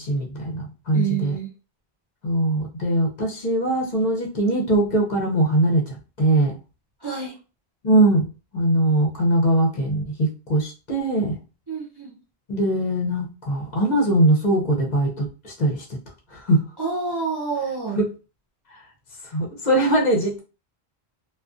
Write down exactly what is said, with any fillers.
しみたいなう感じで。ん。そう。で、私はその時期に東京からもう離れちゃって、はい。うん、あの、神奈川県に引っ越して、うんうん。で、なんか、アマゾンの倉庫でバイトしたりしてた。ああ。そう、それはね、じ